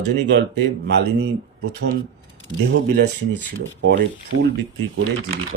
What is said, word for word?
রজনী গল্পে মালিনী প্রথম দেহবিলাসিনী ছিল, পরে ফুল বিক্রি করে জীবিকা